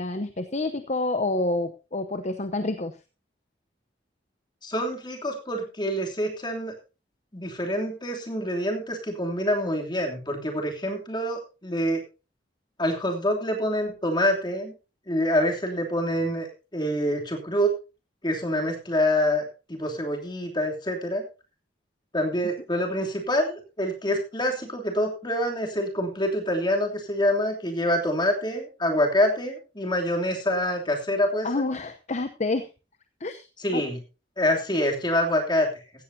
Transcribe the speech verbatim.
en específico o, o porque son tan ricos? Son ricos porque les echan diferentes ingredientes que combinan muy bien. Porque, por ejemplo, le, al hot dog le ponen tomate, eh, a veces le ponen eh, chucrut, que es una mezcla tipo cebollita, etcétera. También, pero lo principal, el que es clásico que todos prueban, es el completo italiano que se llama, que lleva tomate, aguacate y mayonesa casera, puede ser. Aguacate. Sí, así es, lleva aguacate.